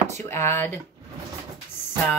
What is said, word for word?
to add some